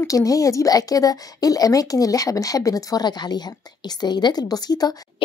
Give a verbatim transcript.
يمكن هي دي بقى كده الأماكن اللي احنا بنحب نتفرج عليها، السيدات البسيطة